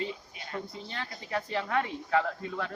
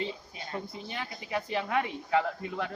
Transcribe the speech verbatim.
Fungsinya ketika siang hari, kalau di luar